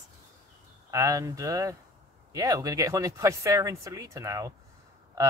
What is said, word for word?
And uh, yeah, we're going to get hunted by Sarah and Sarita now. Uh,